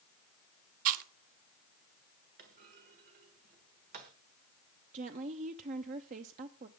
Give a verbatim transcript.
Gently he turned her face upward.